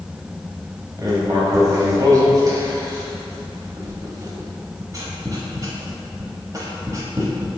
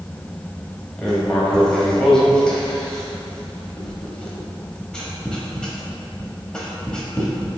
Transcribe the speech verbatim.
There's a marker for the closest.